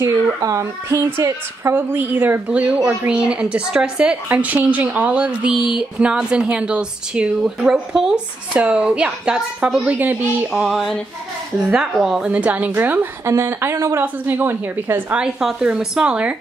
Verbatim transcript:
to um, paint it probably either blue or green and distress it. I'm changing all of the knobs and handles to rope pulls. So yeah, that's probably gonna be on that wall in the dining room. And then I don't know what else is gonna go in here because I thought the room was smaller.